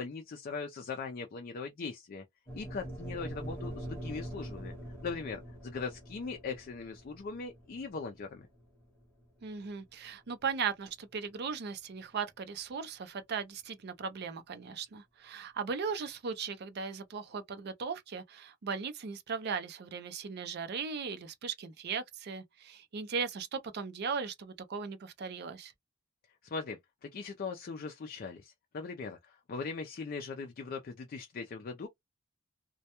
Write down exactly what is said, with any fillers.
Больницы стараются заранее планировать действия и координировать работу с другими службами, например, с городскими экстренными службами и волонтерами. Мгм. Ну, понятно, что перегруженность и нехватка ресурсов– это действительно проблема, конечно. А были уже случаи, когда из-за плохой подготовки больницы не справлялись во время сильной жары или вспышки инфекции? И интересно, что потом делали, чтобы такого не повторилось? Смотри, такие ситуации уже случались. Например, во время сильной жары в Европе в две тысячи третьем году